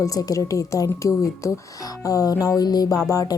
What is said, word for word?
Security ಇತ್ತು and Q ಇತ್ತು. ನಾವು ಇಲ್ಲಿ ಬಾಬಾ